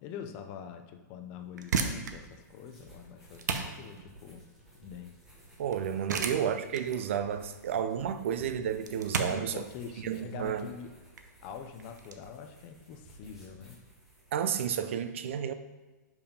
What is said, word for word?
Ele usava, tipo, anabolizante, essas coisas, ou tipo, nem. Olha, mano, eu acho que ele usava alguma coisa, ele deve ter usado, só que chegar aqui auge natural, acho que é impossível, né? Ah, sim, só que ele tinha realmente